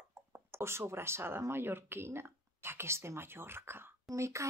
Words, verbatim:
O sobrasada mallorquina, ya que es de Mallorca. Me cae